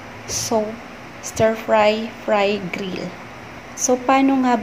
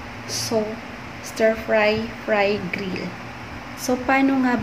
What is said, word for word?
So, stir fry, fry, grill. So, paano nga